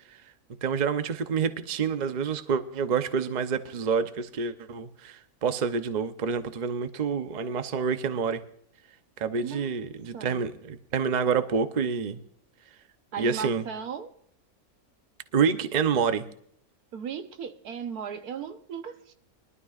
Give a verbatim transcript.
Então, geralmente eu fico me repetindo das mesmas coisas. Eu gosto de coisas mais episódicas que eu possa ver de novo. Por exemplo, eu tô vendo muito animação Rick and Morty. Acabei de, de Nossa. termi- terminar agora há pouco e, e assim, Animação Rick and Morty. Rick and Morty. Eu não, nunca assisti.